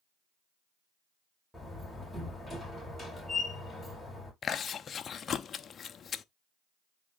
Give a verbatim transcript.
(no speech)